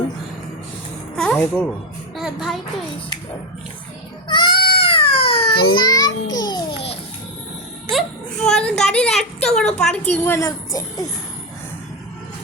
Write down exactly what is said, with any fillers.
ভাই করবো? হ্যাঁ ভাই তো গাড়ির একটা বড় পার্কিং বানাচ্ছে।